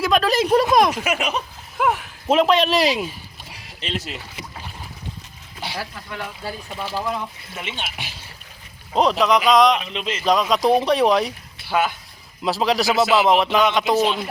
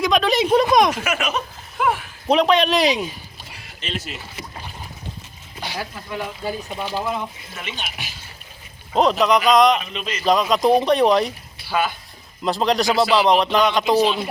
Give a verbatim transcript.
Giba duling, kulang pa. Kulang pa yan, Ling. Ilis eh. At mas wala dali sa babaw, ano? Dali nga. Oh, nakaka nakakatuon kayo ay. Ha? Mas maganda sa bababaw at nakakatuon.